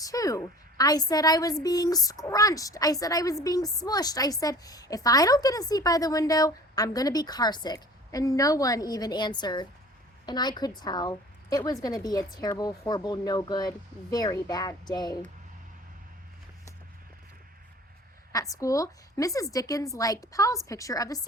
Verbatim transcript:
too. I said I was being scrunched. I said I was being smushed. I said, if I don't get a seat by the window, I'm going to be car sick. And no one even answered. And I could tell it was going to be a terrible, horrible, no good, very bad day. At school, Missus Dickens liked Paul's picture of the